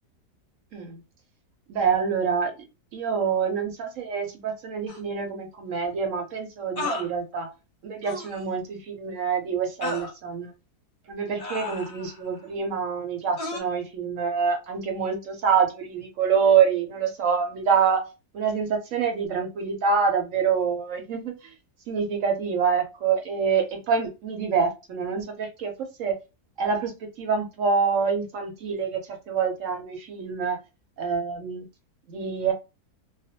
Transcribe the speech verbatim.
Mm. Beh, allora, io non so se si possono definire come commedie, ma penso di sì in Ah, realtà. A me piacciono molto i film eh, di Wes ah, Anderson, proprio perché, come ti ah, dicevo prima, mi piacciono i film eh, anche molto saturi di colori, non lo so, mi dà una sensazione di tranquillità davvero significativa, ecco, e, e poi mi divertono, non so perché, forse è la prospettiva un po' infantile che certe volte hanno i film ehm, di